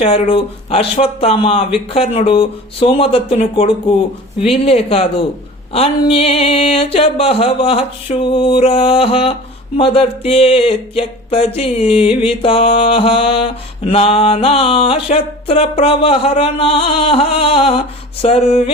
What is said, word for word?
చారుడు, అశ్వత్థామ, వికర్ణుడు, సోమదత్తుని కొడుకు వీళ్ళే కాదు, అన్యే చ బహవః శూరాః మదర్త్యే త్యక్త జీవితాః నానాశస్త్ర ప్రవహరణాః సర్వే